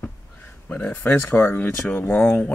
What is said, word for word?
But that face card with you a long way.